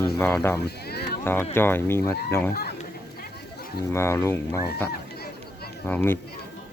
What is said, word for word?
บ่าวดำสาวจ้อยมีมาน้อยมีบ่าวลุงบ่าวตะบ่าวมิด